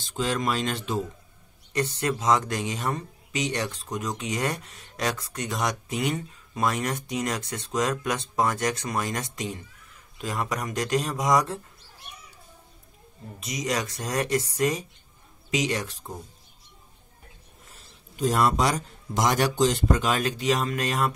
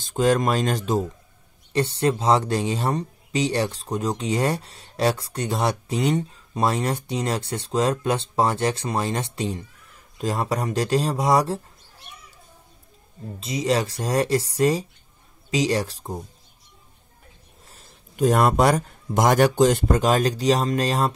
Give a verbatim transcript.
Square minus दो, इससे भाग देंगे हम पी एक्स को, जो कि है एक्स की घात तीन माइनस तीन एक्स स्क्वायर प्लस पाँच एक्स माइनस तीन। तो यहाँ पर हम देते हैं भाग, जी एक्स है इससे पी एक्स को। तो यहाँ पर भाजक को इस प्रकार लिख दिया हमने यहाँ